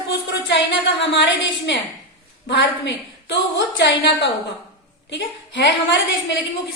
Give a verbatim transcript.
suppose करो China का हमारे देश में है, भारत में, तो वो चाइना का होगा, ठीक है है हमारे देश में लेकिन वो